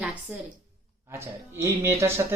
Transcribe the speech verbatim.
লাগছে। আচ্ছা, এই মেয়েটার সাথে